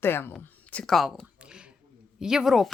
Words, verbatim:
тему. Цікаво. Європа.